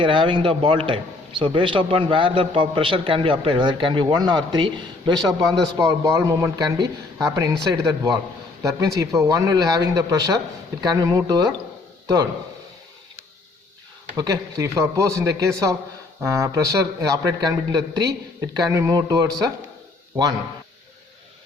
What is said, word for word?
we are having the ball time. So based upon where the pressure can be applied, whether it can be one or three, based upon the ball movement can be happen inside that ball. That means if one will having the pressure, it can be moved to a third. Okay, so if suppose in the case of uh, pressure applied can be in the three, it can be moved towards a one.